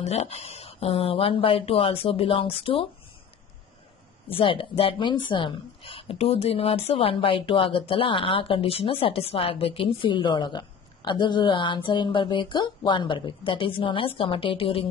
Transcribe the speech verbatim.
andre uh, one by two also belongs to Z. That means um, two the inverse one by two aguttala aa condition satisfy agbeku in field olaga. Other answer in barbeku one barbeku. That is known as commutative ring.